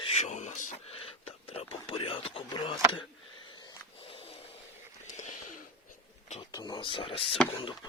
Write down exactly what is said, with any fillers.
Що у нас? Так, треба по порядку брати. Тут у нас зараз, секунду,